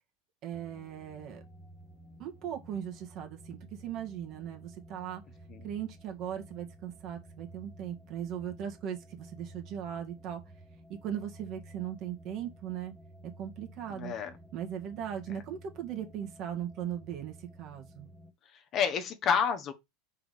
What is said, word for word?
eh, um pouco injustiçada, assim, porque você imagina, né, você tá lá Sim. crente que agora você vai descansar, que você vai ter um tempo pra resolver outras coisas que você deixou de lado e tal. E quando você vê que você não tem tempo, né, é complicado. É, Mas é verdade, né. é. Como que eu poderia pensar num plano B nesse caso? É, esse caso